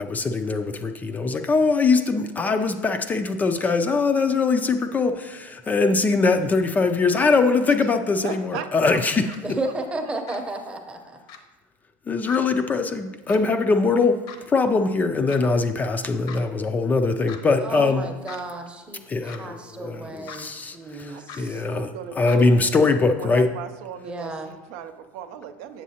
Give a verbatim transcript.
I was sitting there with Ricky and I was like, oh, I used to, I was backstage with those guys. Oh, that was really super cool. And seeing that in thirty-five years, I don't want to think about this anymore. Uh, it's really depressing. I'm having a mortal problem here. And then Ozzy passed, and then that was a whole nother thing. But, oh um, my gosh, he yeah, passed away. Uh, yeah, I mean, storybook, right? Yeah.